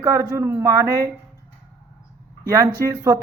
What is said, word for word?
मल्लिकार्जुन माने यांची स्वतः